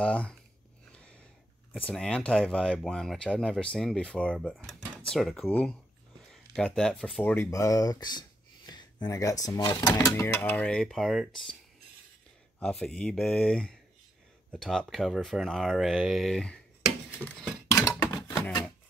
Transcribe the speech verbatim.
Uh, it's an anti-vibe one, which I've never seen before, but it's sort of cool. Got that for forty bucks. Then I got some more Pioneer R A parts off of eBay. The top cover for an R A.